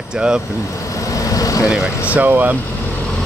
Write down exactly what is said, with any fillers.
up and anyway, so um